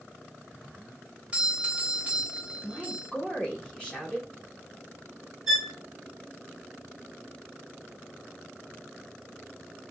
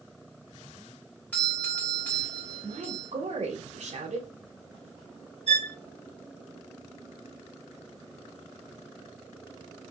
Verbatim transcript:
My gory, he shouted.